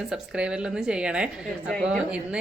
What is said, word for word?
സബ്സ്ക്രൈബറിലൊന്നും ചെയ്യണേ. അപ്പോൾ ഇന്ന്